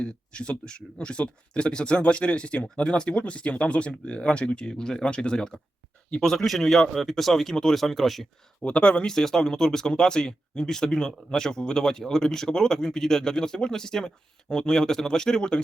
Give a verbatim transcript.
шістсот, ну, шістсот, триста п'ятдесят, це на двадцять чотири систему. На дванадцять вольтну систему там зовсім раніше йдуть, вже раніше йде зарядка. І по заключенню я підписав, які мотори самі кращі. От, на перше місце я ставлю мотор без комутації, він більш стабільно почав видавати, але при більших оборотах він підійде для дванадцятивольтної системи. От, ну, я його тестив на двадцять чотири вольта, він